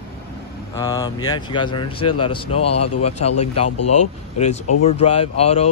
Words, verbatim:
Um, yeah, if you guys are interested, let us know. I'll have the website link down below. It is overdrive auto